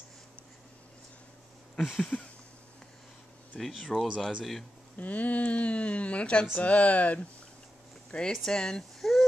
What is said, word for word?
Did he just roll his eyes at you? Mmm, looks so good. Grayson.